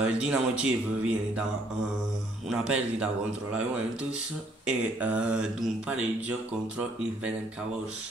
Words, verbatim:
Il Dinamo Kiev viene da uh, una perdita contro la Juventus e uh, da un pareggio contro il Fenerbahce.